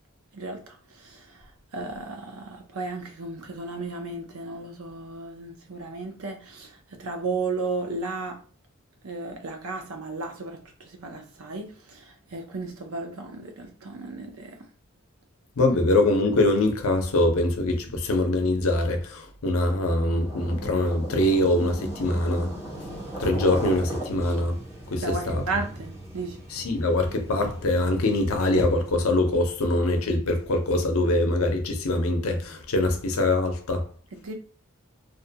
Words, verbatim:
in realtà. Uh, poi anche comunque economicamente, non lo so, sicuramente tra volo, là, eh, la casa, ma là soprattutto si paga assai, e quindi sto valutando in realtà, non ho idea. Vabbè, però comunque in ogni caso penso che ci possiamo organizzare una, um, tra una, tre o una settimana, tre giorni, una settimana quest'estate. Da qualche parte? Dici? Sì, da qualche parte, anche in Italia qualcosa low cost, non è per qualcosa dove magari eccessivamente c'è una spesa alta. E te?